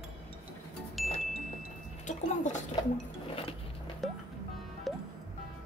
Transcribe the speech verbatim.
조그만 거 줘, 조그만 거.